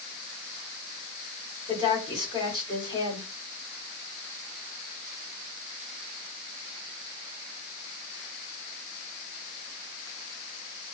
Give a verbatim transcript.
The darky scratched his head.